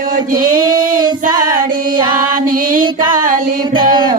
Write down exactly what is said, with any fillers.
जी साड़िया निकाली